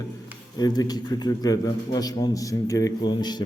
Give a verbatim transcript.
evdeki kötülüklerden ulaşmamız için gerekli olan işlemi